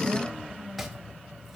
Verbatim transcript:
(no speech)